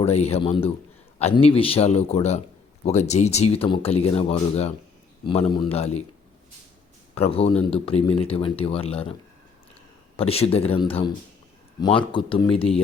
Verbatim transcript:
కూడా ఇహ మందు అన్ని విషయాల్లో కూడా ఒక జై జీవితము కలిగిన వారుగా మనం ఉండాలి. ప్రభువునందు ప్రియమైనటువంటి వారులారా, పరిశుద్ధ గ్రంథం మార్కు తొమ్మిది